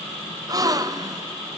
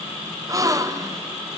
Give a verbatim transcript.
(no speech)